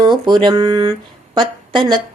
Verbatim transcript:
పురం పత్తన